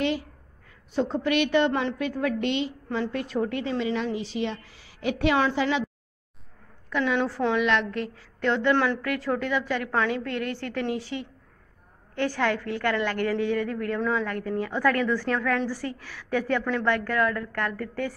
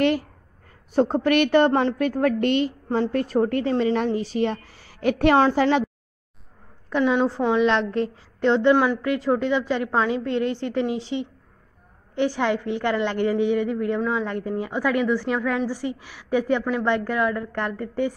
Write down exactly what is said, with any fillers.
सुखप्रीत मनप्रीत वड्डी मनप्रीत छोटी ते मेरे नाल निशी आ। इत्थे आउण सार ना कन्नां नूं फोन लग गए ते उधर मनप्रीत छोटी दा बेचारी पानी पी रही सी ते निशी ये शाय फील करन लग जांदी है, जिहड़ी वीडियो बनाउण लग जांदी है। वो साडियां दूसरियां फ्रेंड्स सी ते असीं अपने बर्गर ऑर्डर कर दित्ते।